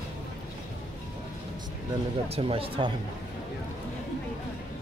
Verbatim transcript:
Then we got too much time.